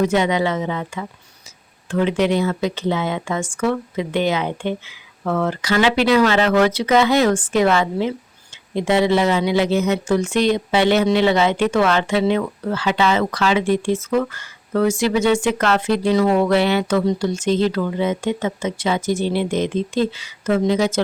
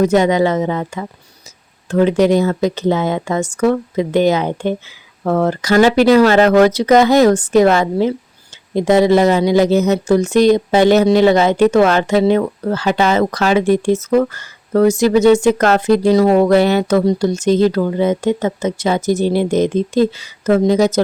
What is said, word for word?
ज़्यादा लग रहा था। थोड़ी देर यहाँ पे खिलाया था उसको, फिर दे आए थे और खाना पीना हमारा हो चुका है। उसके बाद में इधर लगाने लगे हैं तुलसी। पहले हमने लगाई थी तो आर्थर ने हटा उखाड़ दी थी इसको, तो इसी वजह से काफ़ी दिन हो गए हैं तो हम तुलसी ही ढूंढ रहे थे। तब तक चाची जी ने दे दी थी तो हमने कहा चलो